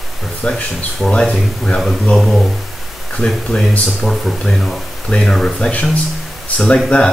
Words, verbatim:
reflections. For lighting, we have a global clip plane support for planar, planar reflections. Select that